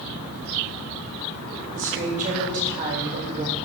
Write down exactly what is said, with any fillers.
Stranger and tired and young.